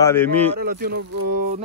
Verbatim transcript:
Avem relativ